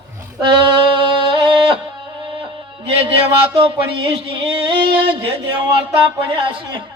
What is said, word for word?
જે જે વાતો પડી છે જે જે વાર્તા પડ્યા છે